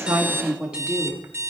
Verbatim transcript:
Tried to think what to do.